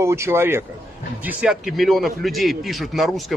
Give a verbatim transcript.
человека. Десятки миллионов людей пишут на русском